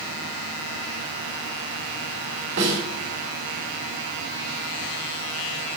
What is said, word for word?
(no speech)